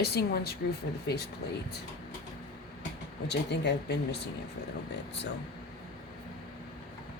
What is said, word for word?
Missing one screw for the face plate, which I think I've been missing it for a little bit, so